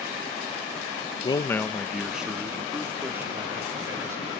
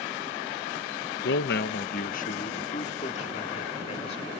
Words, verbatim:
Well now, my dear sir, the first question I have to ask